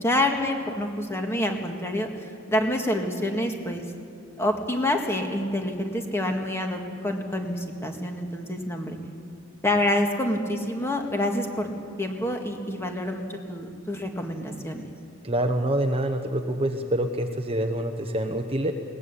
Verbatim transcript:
por no juzgarme y al contrario, darme soluciones pues óptimas e inteligentes que van muy ad hoc con, con mi situación. Entonces, no, hombre, te agradezco muchísimo, gracias por tu tiempo y, y valoro mucho tu, tus recomendaciones. Claro, no, de nada, no te preocupes, espero que estas ideas, bueno, te sean útiles.